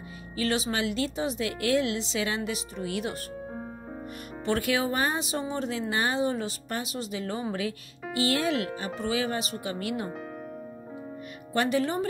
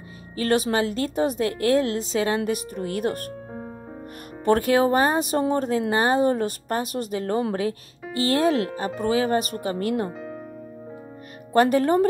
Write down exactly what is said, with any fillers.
y los malditos de él serán destruidos. Por Jehová son ordenados los pasos del hombre, y él aprueba su camino. Cuando el hombre